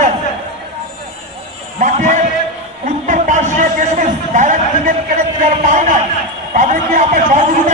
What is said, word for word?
মাঠে উত্তর পার্শ্বে ডাইরেক্ট ক্রিকেট খেলে যারা পায় না তাদেরকে আমরা সহযোগিতা